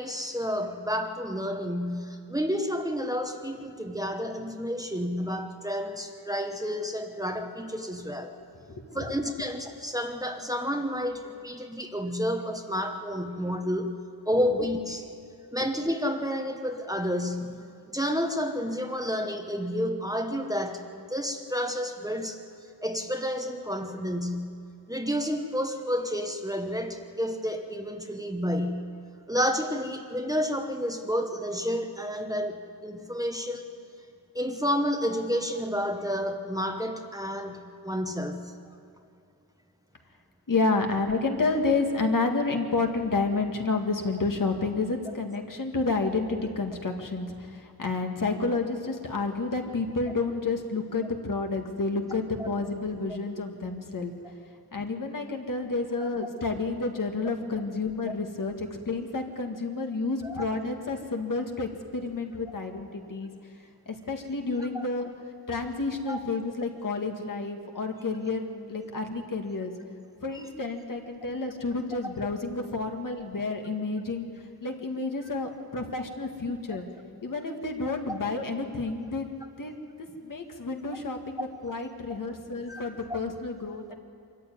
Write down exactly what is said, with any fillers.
It's uh, back to learning. Window shopping allows people to gather information about trends, prices, and product features as well. For instance, some, someone might repeatedly observe a smartphone model over weeks, mentally comparing it with others. Journals on consumer learning argue, argue that this process builds expertise and confidence, reducing post purchase regret if they eventually buy. Logically, window shopping is both leisure and an information, informal education about the market and oneself. Yeah, and I can tell there's another important dimension of this window shopping is its connection to the identity constructions. And psychologists just argue that people don't just look at the products, they look at the possible visions of themselves. And even I can tell there's a study in the Journal of Consumer Research explains that consumer use products as symbols to experiment with identities, especially during the transitional phases like college life or career, like early careers. For instance, I can tell a student just browsing the formal wear imaging, like images a professional future. Even if they don't buy anything, they, they this makes window shopping a quiet rehearsal for the personal growth